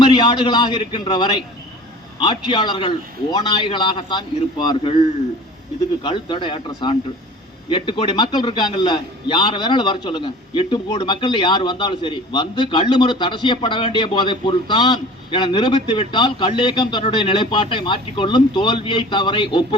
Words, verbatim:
ஆடுகளாக இருக்கின்ற வரை ஆட்சியாளர்கள் ஓநாய்களாகத்தான் இருப்பார்கள். இதுக்கு கல் தடை ஏற்ற சான்று. எட்டு கோடி மக்கள் இருக்காங்கல்ல, யார் வேணாலும் வர சொல்லுங்க. எட்டு கோடி மக்கள் யார் வந்தாலும் சரி, வந்து கள்ளுமுறை தடை செய்யப்பட வேண்டிய போதைப் பொருள் தான் என நிரூபித்து விட்டால் கல்லியக்கம் தன்னுடைய நிலைப்பாட்டை மாற்றிக்கொள்ளும். தோல்வியை தவறை ஒப்பு